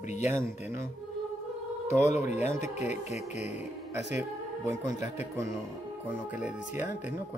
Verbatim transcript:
brillante, ¿no? Todo lo brillante que, que, que hace buen contraste con lo, con lo que les decía antes, ¿no?